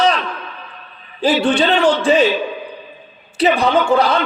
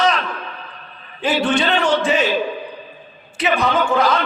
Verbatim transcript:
এই দুজনের মধ্যে কে ভালো কোরআন